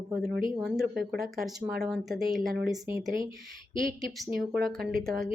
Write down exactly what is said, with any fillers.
ನೋಡ್ಬೋದು ನೋಡಿ, ಒಂದು ರೂಪಾಯಿ ಕೂಡ ಖರ್ಚು ಮಾಡುವಂಥದ್ದೇ ಇಲ್ಲ ನೋಡಿ ಸ್ನೇಹಿತರೆ. ಈ ಟಿಪ್ಸ್ ನೀವು ಕೂಡ ಖಂಡಿತವಾಗಿ